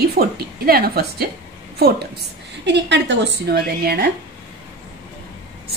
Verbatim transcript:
forty. ഇതാണ് first four terms. ഇനി അടുത്ത ക്വസ്റ്റ്യനും അത് തന്നെയാണ്.